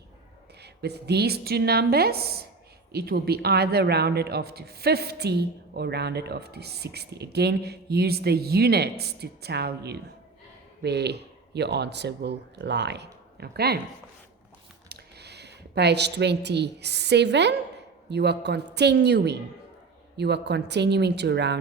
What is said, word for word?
With these two numbers, it will be either rounded off to fifty or rounded off to sixty. Again, use the units to tell you where your answer will lie. Okay. Page twenty-seven, you are continuing. You are continuing to round